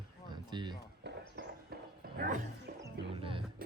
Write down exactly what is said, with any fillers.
ที่ดูแล